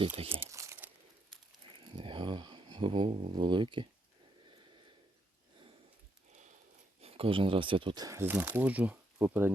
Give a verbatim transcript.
такий. О, великий. Кожен раз я тут знаходжу. Попередньо